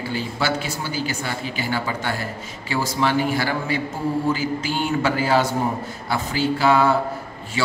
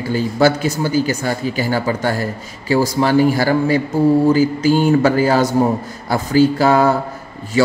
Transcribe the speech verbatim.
बदकिस्मती के साथ ये कहना पड़ता है कि उस्मानी हरम में पूरी तीन बर्रे आज़मों अफ्रीका,